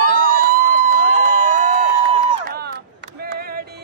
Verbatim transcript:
(no speech)